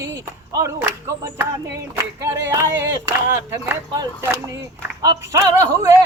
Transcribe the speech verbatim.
और उसको बचाने लेकर आए साथ में पलटनी। अफसर हुए